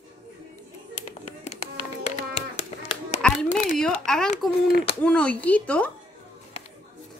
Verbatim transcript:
Al medio hagan como un, un hoyito